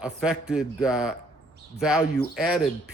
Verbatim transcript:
affected uh, value added